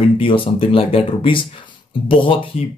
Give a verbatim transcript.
Twenty और something like that rupees. बहुत ही